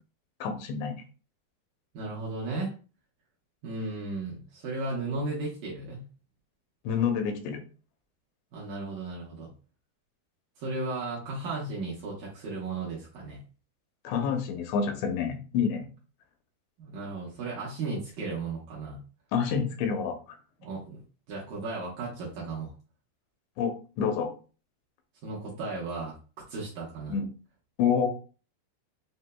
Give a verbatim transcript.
かもしれないね。なるほどね。うーん。それは布でできている？布でできてる。あ、なるほど、なるほど。それは下半身に装着するものですかね。下半身に装着するね。いいね。なるほど。それ足につけるものかな。足につけるもお、じゃあ答え分かっちゃったかも。の。お、どうぞ。その答えは靴下かな。うん。お